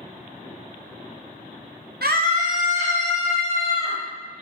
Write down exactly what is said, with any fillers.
(no speech)